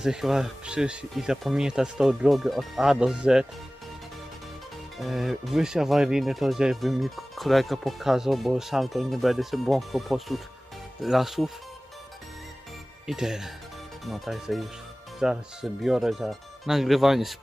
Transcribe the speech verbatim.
że chyba przyszli i zapamiętać tą drogę od A do Z. Yy, wyjście awaryjne to, żeby mi kolega pokazał, bo sam to nie będę sobie błąkał pośród lasów. I tyle. No tak, że już zaraz biorę za nagrywanie